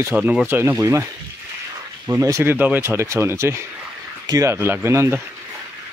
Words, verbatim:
छर्नुपर्छ होइन भुइँमा भुइँमा यसरी दबाई छरेको छ भने चाहिँ किराहरू लाग्दैन नि त